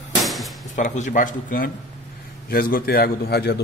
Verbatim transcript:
os parafusos debaixo do câmbio. Já esgotei a água do radiador